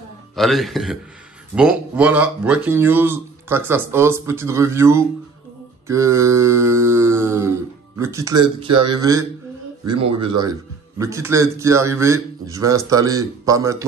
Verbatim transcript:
Allez, bon, voilà, breaking news, Traxxas House, petite review, que le kit L E D qui est arrivé, oui mon bébé j'arrive, le kit L E D qui est arrivé, je vais installer, pas maintenant,